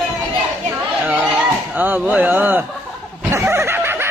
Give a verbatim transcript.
Ờ, ờ, vui ơi.